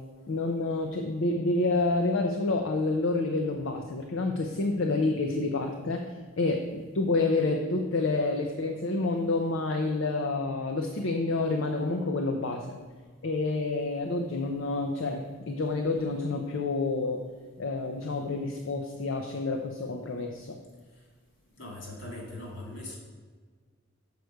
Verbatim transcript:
Non cioè de devi arrivare solo al loro livello base, perché tanto è sempre da lì che si riparte e tu puoi avere tutte le le esperienze del mondo, ma il lo stipendio rimane comunque quello base. E ad oggi non cioè, i giovani d'oggi non sono più, ehm, diciamo predisposti a scendere a questo compromesso. No, esattamente, no, ma non è